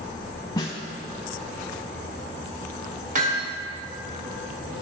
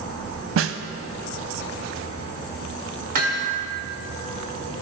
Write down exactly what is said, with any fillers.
(no speech)